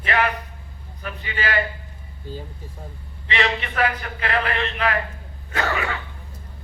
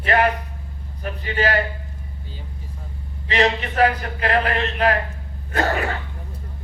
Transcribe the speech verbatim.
gas subsidy आहे, PM किसान PM किसान शेतकऱ्याला योजना आहे,